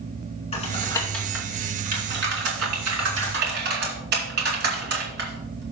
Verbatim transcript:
(no speech)